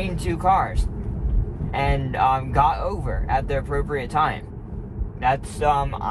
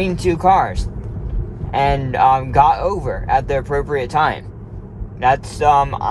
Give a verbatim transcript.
between two cars and um, got over at the appropriate time. That's um